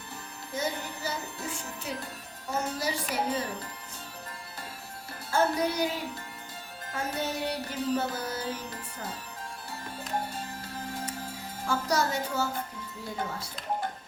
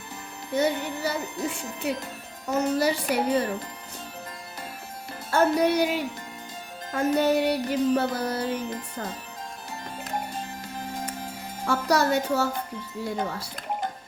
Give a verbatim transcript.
Gözler üşütük. Onları seviyorum. Annelerin, annelerin babaların insan. Aptal ve tuhaf güçleri var.